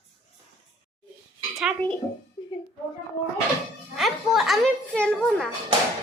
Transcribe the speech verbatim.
ছাড়ি আমি ফেলবো না।